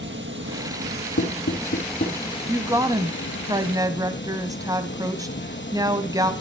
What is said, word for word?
"You've got him!" cried Ned Rector as Tad approached, now at a gap